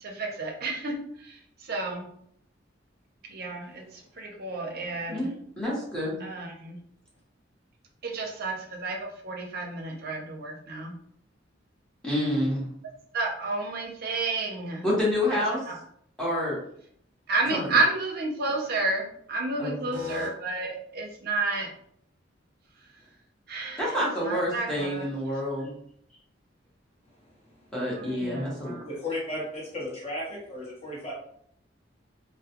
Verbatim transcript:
to fix it. So yeah, it's pretty cool, and that's good. Um, it just sucks because I have a forty-five minute drive to work now. Mm. That's the only thing. With the new house, or I mean, sorry. I'm moving closer. I'm moving closer, but it's not. That's not the worst thing in the world. But yeah, that's a. Is it forty-five minutes because of traffic, or is it forty-five?